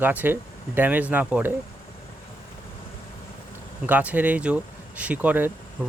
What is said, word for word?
গাছে ড্যামেজ না পড়ে। গাছের এই যে শিকড়ের